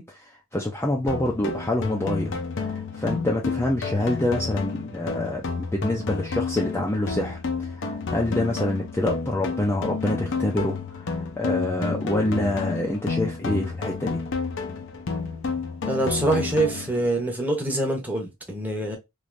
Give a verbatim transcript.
فسبحان الله برضه حالهم اتغيّر، فأنت ما تفهمش هل ده مثلًا آآ بالنسبة للشخص اللي اتعمل له سحر، هل ده مثلًا ابتلاء من ربنا، ربنا بيختبره آآ والّا أنت شايف إيه في الحتّة دي؟ انا بصراحة شايف ان في النقطة دي زي ما انت قلت ان